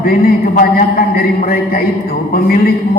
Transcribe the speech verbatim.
Bene kebanyakan dari mereka itu pemilik